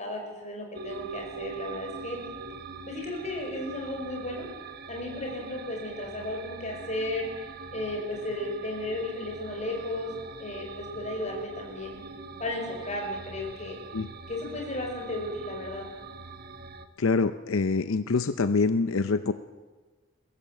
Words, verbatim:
Qué saber lo que tengo que hacer. La verdad es que, pues sí creo que eso es algo muy bueno. También, por ejemplo, pues mientras hago algún quehacer, eh, pues el tener el teléfono lejos, eh, pues puede ayudarme también para enfocarme. Creo que, que eso puede ser bastante útil, la verdad. Claro, eh, incluso también es recomendable